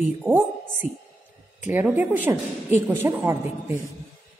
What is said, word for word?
B O सी। Clear हो गया question? एक क्वेश्चन और देखते हैं।